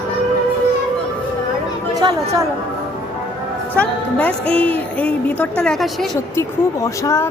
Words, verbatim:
চলো চলো চল ব্যাস, এই এই ভেতরটা দেখা শেষ। সত্যি খুব অসাধারণ।